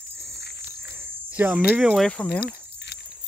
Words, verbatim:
So I'm moving away from him.